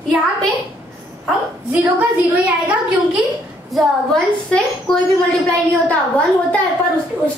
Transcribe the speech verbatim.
यहाँ पे हम जीरो का जीरो ही आएगा क्योंकि वन से कोई भी मल्टीप्लाई नहीं होता, वन होता है पर उस, उस